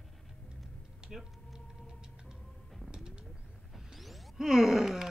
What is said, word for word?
Yep.